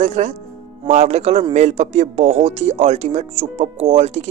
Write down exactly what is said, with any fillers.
देख रहे हैं मार्ले कलर मेल पपी है, बहुत ही अल्टीमेट सुपर क्वालिटी की